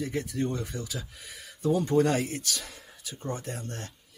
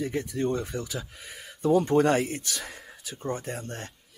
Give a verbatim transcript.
to get to the oil filter. The one point eight, it's took right down there.